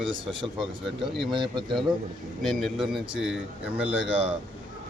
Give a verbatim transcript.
Special focus పెట్టాం. ఈ నేపథ్యంలో నేను నెల్లూరు నుంచి ఎమ్మెల్యేగా